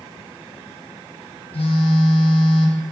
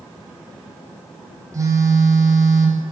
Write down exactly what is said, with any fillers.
(no speech)